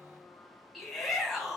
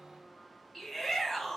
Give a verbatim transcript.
Yeah!